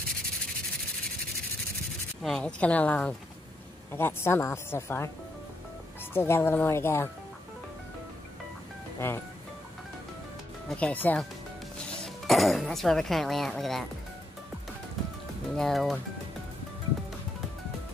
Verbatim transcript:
Alright, it's coming along. I got some off so far. Still got a little more to go. Alright. Okay, so that's where we're currently at. Look at that. No